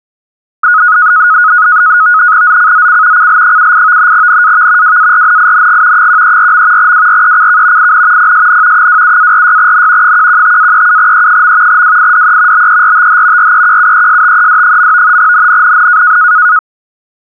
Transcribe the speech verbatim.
(no speech)